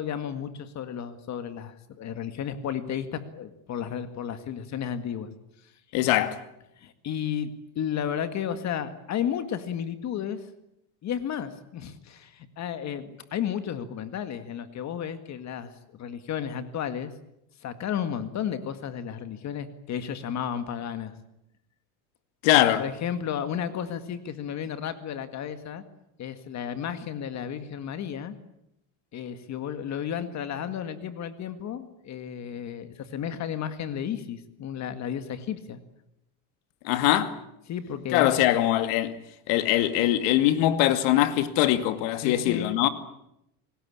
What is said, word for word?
Digamos mucho sobre, los, sobre las eh, religiones politeístas por las, por las civilizaciones antiguas. Exacto. Y la verdad que, o sea, hay muchas similitudes, y es más, eh, hay muchos documentales en los que vos ves que las religiones actuales sacaron un montón de cosas de las religiones que ellos llamaban paganas. Claro. Por ejemplo, una cosa así que se me viene rápido a la cabeza es la imagen de la Virgen María. Eh, si lo iban trasladando en el tiempo en el tiempo, eh, se asemeja a la imagen de Isis, la, la diosa egipcia. Ajá. Sí, porque... Claro, o sea, como el, el, el, el, el mismo personaje histórico, por así sí, decirlo, sí. ¿no?